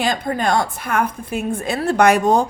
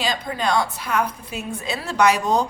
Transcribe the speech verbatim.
can't pronounce half the things in the Bible,